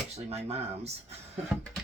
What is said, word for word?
actually my mom's.